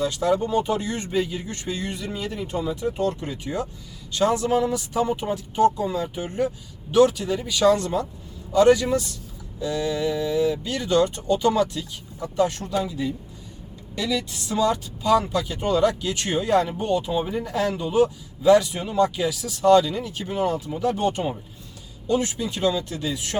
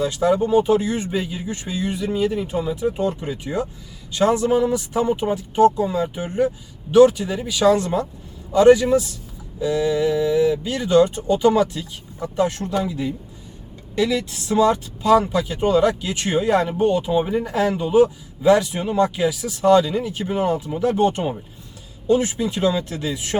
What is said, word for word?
Arkadaşlar bu motor yüz beygir güç ve yüz yirmi yedi Newton metre tork üretiyor. Şanzımanımız tam otomatik tork konvertörlü dört ileri bir şanzıman. Aracımız ee, bir dört otomatik, hatta şuradan gideyim. Elite Smart Pan paketi olarak geçiyor. Yani bu otomobilin en dolu versiyonu, makyajsız halinin iki bin on altı model bir otomobil. on üç bin kilometredeyiz şu an.